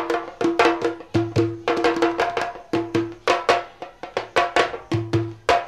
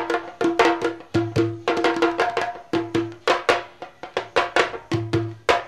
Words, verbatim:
(no speech)